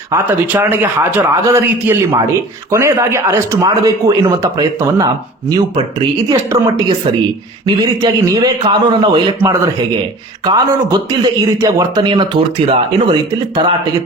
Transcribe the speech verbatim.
ಆತ ವಿಚಾರಣೆಗೆ ಹಾಜರಾಗದ ರೀತಿಯಲ್ಲಿ ಮಾಡಿ ಕೊನೆಯದಾಗಿ ಅರೆಸ್ಟ್ ಮಾಡಬೇಕು ಎನ್ನುವಂತ ಪ್ರಯತ್ನವನ್ನ ನೀವು ಪಟ್ರಿ. ಇದು ಎಷ್ಟರ ಮಟ್ಟಿಗೆ ಸರಿ? ನೀವು ಈ ರೀತಿಯಾಗಿ ನೀವೇ ಕಾನೂನನ್ನ ವೈಲೇಟ್ ಮಾಡಿದ್ರೆ ಹೇಗೆ? ಕಾನೂನು ಗೊತ್ತಿಲ್ಲದೆ ಈ ರೀತಿಯಾಗಿ ವರ್ತನೆಯನ್ನ ತೋರ್ತೀರಾ ಎನ್ನುವ ರೀತಿಯಲ್ಲಿ ತರಾಟೆಗೆ